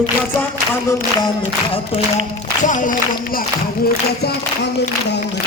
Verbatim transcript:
त्याचा आनंदानं खातोया शाळेमधला खाऊ त्याचा आनंदानं